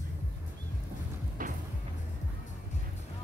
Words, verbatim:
(no speech)